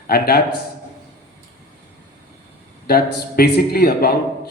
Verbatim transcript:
And that's that's basically about